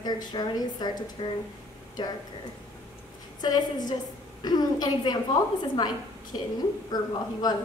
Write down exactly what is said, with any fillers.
Their extremities start to turn darker. So this is just an example. This is my kitten, or well, he was